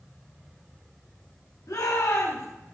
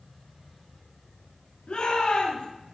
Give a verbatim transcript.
(no speech)